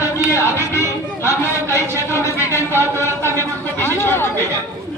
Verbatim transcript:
अभी भी हम लोग कई क्षेत्रों में ब्रिटेन को अर्थव्यवस्था में उसको पीछे छोड़ चुके हैं।